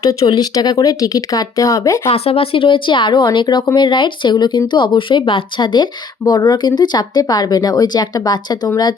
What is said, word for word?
চল্লিশ টাকা করে টিকিট কাটতে হবে। পাশাপাশি রয়েছে আরও অনেক রকমের রাইড, সেগুলো কিন্তু অবশ্যই বাচ্চাদের, বড়রা কিন্তু চাপতে পারবে না। ওই যে একটা বাচ্চা তোমরা